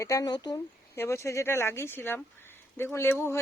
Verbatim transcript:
এটা নতুন এবছর যেটা লাগিয়েছিলাম। দেখুন লেবু